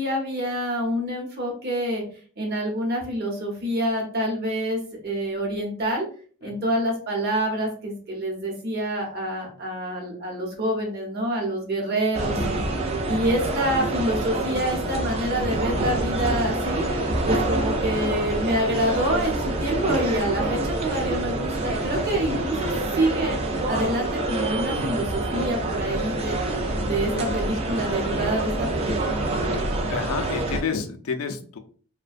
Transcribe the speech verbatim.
había un enfoque en alguna filosofía, tal vez, eh, oriental, en todas las palabras que es que les decía a al a los jóvenes, ¿no? A los guerreros, y y esta filosofía, esta manera de ver la vida así, pues, como que me agradó en su tiempo y a la fecha todavía me gusta. Creo que incluso sigue adelante como una filosofía por ahí de de esta película, derivada de esta película. Ajá, y tienes tienes tu